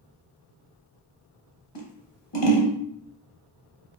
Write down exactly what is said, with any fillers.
(no speech)